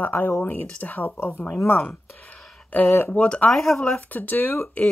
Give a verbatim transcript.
I will need the help of my mum. Uh, what I have left to do is